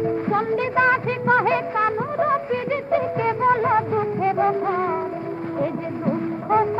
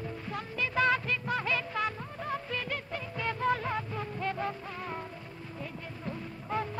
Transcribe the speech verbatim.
চণ্ডীদাস কহে কানুর পীড়িত কেবল দুঃখের ঘর, এই যে দুঃখ